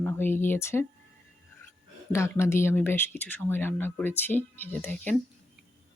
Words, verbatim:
রান্না হয়ে গিয়েছে। ঢাকনা দিয়ে আমি বেশ কিছু সময় রান্না করেছি। এই যে দেখেন